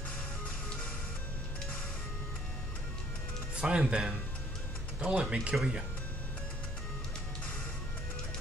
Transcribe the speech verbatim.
Fine then. Don't let me kill you.